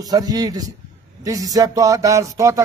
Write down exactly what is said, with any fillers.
sir G D C साहब तो